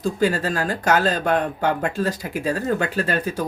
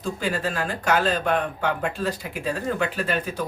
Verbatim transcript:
ತುಪ್ಪ ಏನದ ನಾನು ಕಾಲು ಬಟ್ಟಲದಷ್ಟು ಹಾಕಿದ್ದೆ. ಅಂದರೆ ನೀವು ಬಟ್ಲದ ಅಳತೆ ತೊಗೊಂಡು